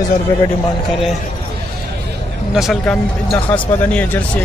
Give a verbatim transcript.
हज़ार रुपये का डिमांड कर रहे हैं। नस्ल का इतना ख़ास पता नहीं है, जर्सी